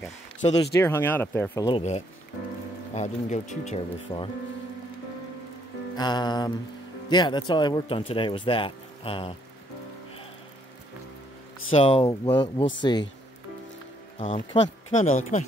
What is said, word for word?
Okay. So those deer hung out up there for a little bit. Uh, didn't go too terribly far. Um, yeah, that's all I worked on today was that. Uh, so we'll, we'll see. Um, come on, come on, Bella, come on.